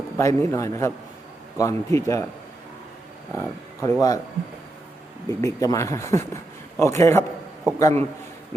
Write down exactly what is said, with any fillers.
ไปนิดหน่อยนะครับก่อนที่จะเขาเรียกว่าเด็กๆจะมา โอเคครับพบกัน